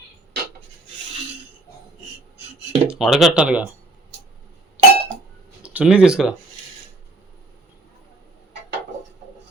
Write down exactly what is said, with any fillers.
వడగట్టాలిగా. చున్నీ తీసుకురా.